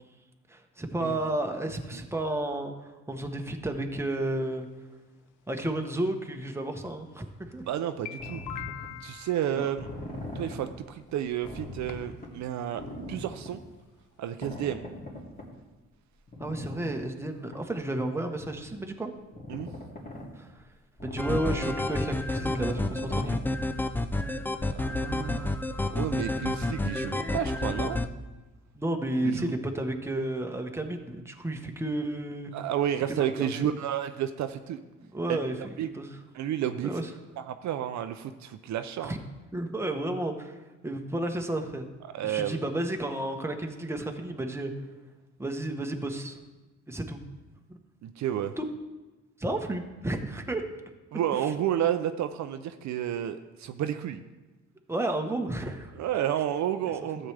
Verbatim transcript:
C'est pas, eh, c'est c'est pas en, en faisant des feats avec, euh, avec Lorenzo que, que je vais avoir ça. Hein. Bah non, pas du tout. Tu sais, euh, toi, il faut à tout prix que tu ailles feat, euh, mais à plusieurs sons avec S D M. Ah ouais, c'est vrai, S D M. En fait, je lui avais envoyé un message. Tu sais, il m'a dit quoi? mmh. Il m'a dit ouais, ouais, je suis occupé avec la logistique, là, la faire tranquille. Ouais, mais logistique, il s'occupe pas, je crois, non? Non, mais tu sais, il est pote avec, euh, avec Amine. Du coup, il fait que. Ah ouais, il reste avec les joueurs, avec le staff et tout. Ouais, et il fait oublié, lui, il a oublié ouais, c'est un rappeur, hein, le foot, il faut qu'il lâche ça. Ouais, vraiment. On a fait ça, frère. Euh, je lui ai dit, bah vas-y, quand, quand la Kings League sera finie, il m'a dit, vas-y, vas-y, boss. Et c'est tout. Ok, ouais. Tout. Ça enflue. Ouais, en gros, là, là t'es en train de me dire que euh, c'est pas les couilles. Ouais, en gros. Ouais, en gros, en gros.